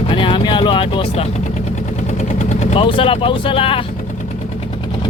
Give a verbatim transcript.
आणि आम्ही आलो आठ वाजता. पावसाला पावसाला